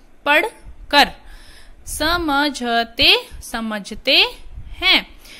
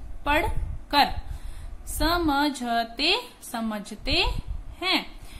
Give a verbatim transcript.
पढ़कर, समझते समझते हैं।